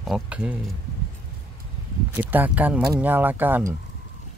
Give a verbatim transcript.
Oke, kita akan menyalakan